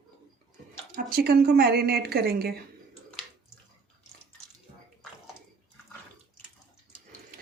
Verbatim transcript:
अब चिकन को मैरिनेट करेंगे।